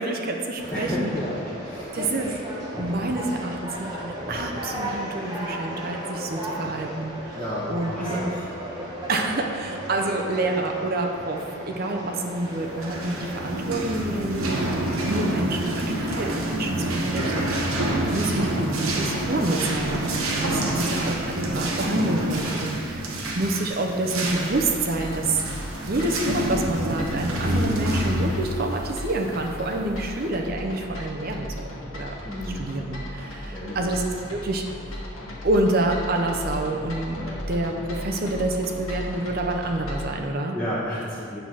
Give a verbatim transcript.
Möglichkeit zu sprechen. Das ist meines Erachtens nach eine absolute Unverschämtheit, sich so zu verhalten. Ja. Und also Lehrer oder Prof, egal was man wird, wenn man die Verantwortung für Menschen, für Menschen zu sprechen, muss man das muss sich auch dessen bewusst sein, dass jedes Wort, was man sagt, einen anderen Menschen wirklich traumatisieren kann. Vor allem die Schüler, die eigentlich von einem lernen sollen oder studieren. Also das ist wirklich unter aller Sau. Und der Professor, der das jetzt bewerten, wird aber ein anderer sein, oder? Ja,